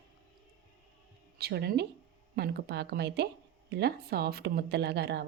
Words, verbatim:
చూడండి మనకు పాకం అయితే ఇలా సాఫ్ట్ ముద్దలాగా రావాలి.